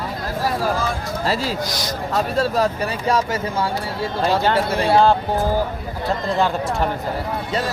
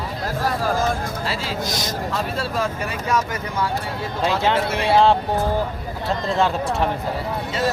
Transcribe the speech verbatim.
है जी। आप इधर बात करें क्या पैसे मांग रहे हैं? ये तो भाईजान ये आपको अठहत्तर हजार का पुट्ठा मिल सकता है।